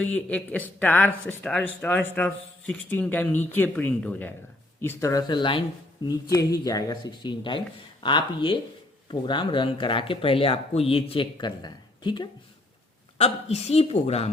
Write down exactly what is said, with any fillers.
तो ये एक star star star star sixteen time नीचे प्रिंट हो जाएगा। इस तरह से लाइन नीचे ही जाएगा सिक्सटीन टाइम। आप ये प्रोग्राम रन करा के पहले आपको ये चेक करना है, ठीक है। अब इसी प्रोग्राम